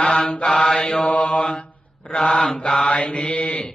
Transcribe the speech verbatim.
างกายโยร่างกายนี้